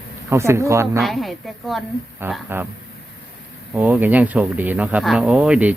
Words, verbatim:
เขาซื้อก่อนเนาะขายให้แต่ก่อนครับครับโอ้ก็ยังโชคดีเนาะครับเนาะโอ้ยดี